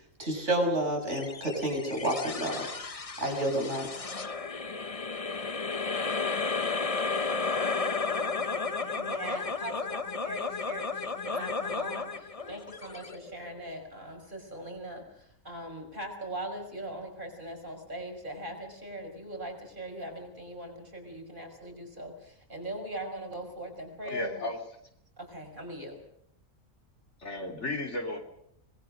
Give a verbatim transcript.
to show love and continue to walk in love. I yield the mic. Thank you so much for sharing that, um, Sister Lena. Um, Pastor Wallace, you're the only person that's on stage that haven't shared. If you would like to share, you have anything you want to contribute, you can absolutely do so. And then we are going to go forth in prayer. Yeah, I'll... Okay, I'm you. Uh, greetings, everyone.